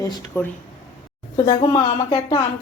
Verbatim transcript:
Test করি। তো দেখো মা আমাকে একটা আম